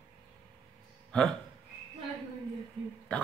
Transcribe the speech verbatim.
Hah?